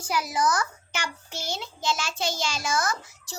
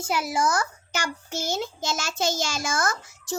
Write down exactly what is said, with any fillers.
లో tub clean ఎలా చేయాలో